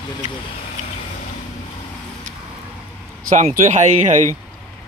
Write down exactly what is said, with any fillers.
Very good. Sang最 hay hay